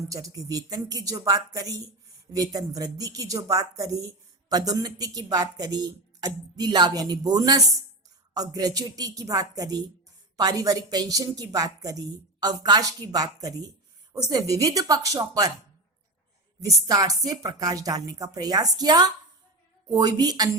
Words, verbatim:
कर्मचारी के वेतन की जो बात करी, वेतन वृद्धि की जो बात करी, पदोन्नति की बात करी, अधिलाभ यानी बोनस और ग्रेचुइटी की बात करी, पारिवारिक पेंशन की बात करी, अवकाश की बात करी, उसने विविध पक्षों पर विस्तार से प्रकाश डालने का प्रयास किया। कोई भी अन्य